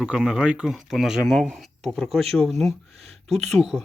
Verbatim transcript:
Руками гайку, понажимав, попрокачував. Ну, тут сухо.